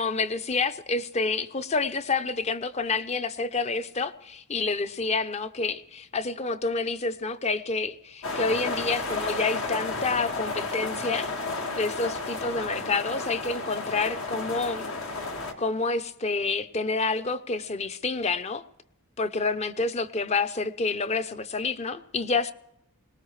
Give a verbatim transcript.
Como me decías, este, justo ahorita estaba platicando con alguien acerca de esto y le decía, ¿no? Que así como tú me dices, ¿no? Que hay que, que hoy en día como ya hay tanta competencia de estos tipos de mercados, hay que encontrar cómo, cómo este, tener algo que se distinga, ¿no? Porque realmente es lo que va a hacer que logres sobresalir, ¿no? Y ya